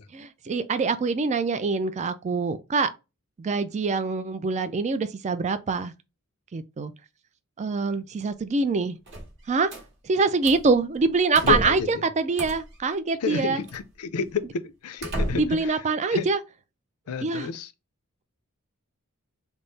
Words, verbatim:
Si adik aku ini nanyain ke aku, "Kak, gaji yang bulan ini udah sisa berapa?" Gitu, mmm, "Sisa segini." "Hah? Sisa segitu? Dibeliin apaan aja?" Kata dia, kaget dia. Di dibeliin apaan aja? Eee, Yah terus?